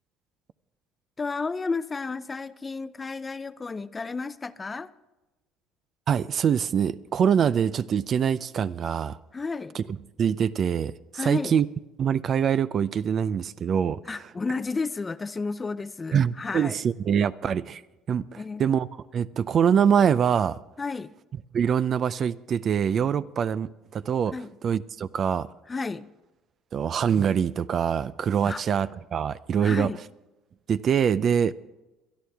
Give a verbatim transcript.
と、青山さんは最近海外旅行に行かれましたか？はい、そうですね。コロナでちょっと行けない期間がはい。結構続いてて、最はい。近あまり海外旅行行けてないんですけど、あ、同じです。私もそうです。そうではい。すよね、やっぱり。でも、えーでもえっと、コロナ前は、はい。いろんな場所行ってて、ヨーロッパだだと、はい。ドイツとか、はい。とハンガリーとか、クロアチあ、アとか、いろいろ行っはい。てて、で、